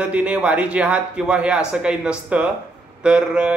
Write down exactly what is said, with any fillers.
पद्धतीने वारी जिहाद किंवा हे असं काही नसतं. तर